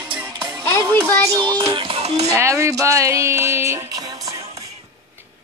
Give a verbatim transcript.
Everybody. Everybody.